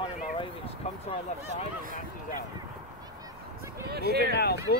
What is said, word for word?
All right, we just come to our left side and Matthew's out. Move it now. Move